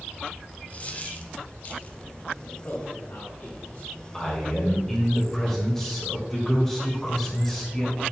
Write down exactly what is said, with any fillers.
I am in the presence of the ghost of Christmas yet